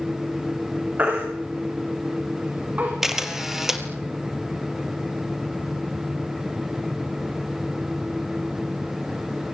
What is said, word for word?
(no speech)